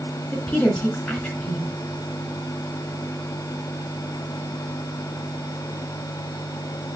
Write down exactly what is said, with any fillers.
that Peter takes atropine.